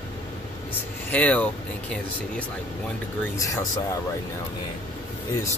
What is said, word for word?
It's hell in Kansas City. It's like one degrees outside right now, man. It is